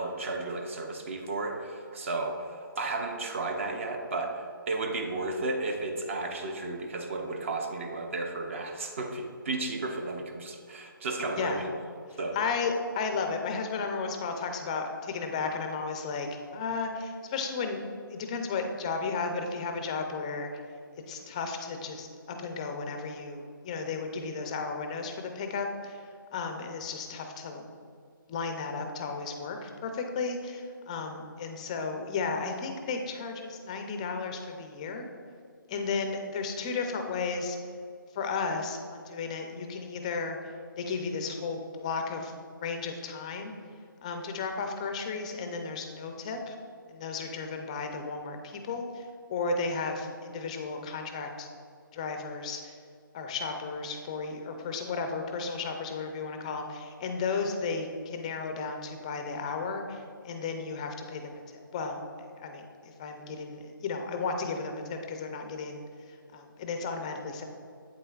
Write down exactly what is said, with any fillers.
I'll charge you like a service fee for it. So I haven't tried that yet, but it would be worth it if it's actually true, because what it would cost me to go out there for gas would be cheaper for them to come just just come yeah. for me. So I I love it. My husband every once in a while talks about taking it back, and I'm always like, uh, especially when it depends what job you have. But if you have a job where it's tough to just up and go whenever you you know they would give you those hour windows for the pickup, um, and it's just tough to line that up to always work perfectly. Um, and so, yeah, I think they charge us ninety dollars for the year. And then there's two different ways for us on doing it. You can either, they give you this whole block of range of time um, to drop off groceries, and then there's no tip, and those are driven by the Walmart people, or they have individual contract drivers or shoppers for you, or person, whatever, personal shoppers, or whatever you want to call them. And those they can narrow down to by the hour, and then you have to pay them a tip. Well, I mean, if I'm getting, you know, I want to give them a tip because they're not getting, um, and it's automatically sent.